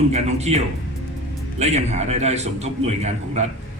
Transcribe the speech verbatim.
การท่องเที่ยวและยังหารายได้สมทบหน่วยงานของรัฐ